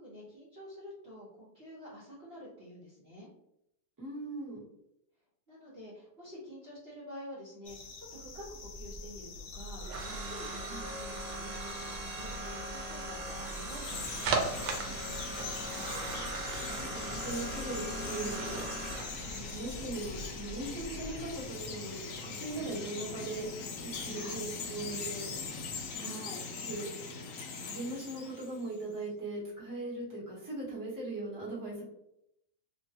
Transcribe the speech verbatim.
ね、緊張すると呼吸が浅くなるっていうんですね。うーん。なので、もし緊張している場合はですね、ちょっと深く呼吸してみるとか、ゆっくり呼吸してみるとね、あの、緊張の緩和効果がありますので、その作業っていうのは、もし、あの、面接されたとしても、それならその場で意識できるつもりで、はい。で、励ましの言葉もいただいて使えるというか、すぐ試せるようなアドバイス